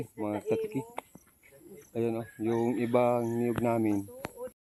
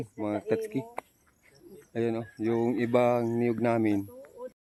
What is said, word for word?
mga tatski. Ayun oh, yung ibang niyog namin